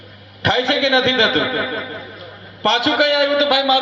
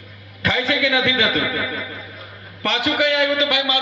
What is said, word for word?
થાય છે કે નથી થતું? પાછું કઈ આવ્યું તો ભાઈ